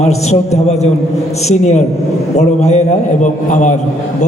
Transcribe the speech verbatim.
আমার শ্রদ্ধাভাজন সিনিয়র বড় ভাইয়েরা এবং আমার